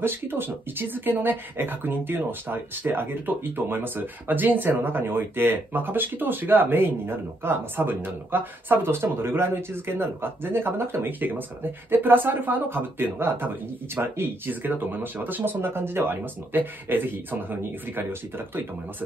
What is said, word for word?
株式投資の位置づけのね、確認っていうのをした、してあげるといいと思います。まあ、人生の中において、まあ、株式投資がメインになるのか、まあ、サブになるのか、サブとしてもどれぐらいの位置づけになるのか、全然株なくても生きていけますからね。で、プラスアルファの株っていうのが多分一番いい位置づけだと思いますし、私もそんな感じではありますので、えー、ぜひそんな風に振り返りをしていただくといいと思います。